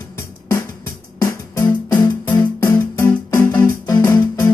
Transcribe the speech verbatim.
(no speech)